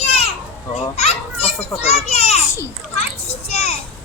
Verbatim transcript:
O. Patrzcie! Patrzcie!